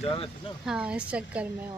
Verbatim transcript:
हाँ, इस चक्कर में